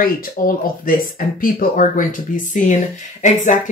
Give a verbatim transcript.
all of this, and people are going to be seeing exactly